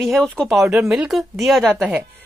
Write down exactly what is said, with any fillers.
है उसको powder milk दिया जाता है।